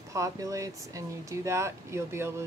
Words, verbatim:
populates and you do that, you'll be able